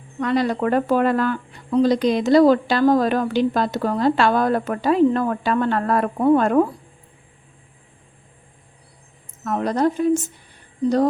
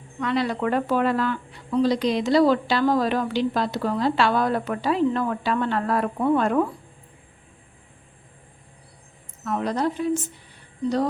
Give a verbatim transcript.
வானலில் கூட போடலாம். உங்களுக்கு எதில் ஒட்டாமல் வரும் அப்படின்னு பார்த்துக்கோங்க. தவாவில் போட்டால் இன்னும் ஒட்டாமல் நல்லாயிருக்கும் வரும். அவ்வளோதான் ஃப்ரெண்ட்ஸ். இந்த